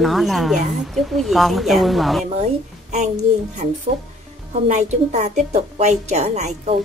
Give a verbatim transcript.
Nó là giả, chúc quý vị khán giả một ngày mới an nhiên hạnh phúc. Hôm nay chúng ta tiếp tục quay trở lại câu